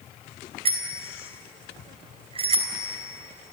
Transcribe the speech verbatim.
(no speech)